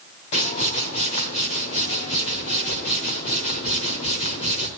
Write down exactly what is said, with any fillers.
(no speech)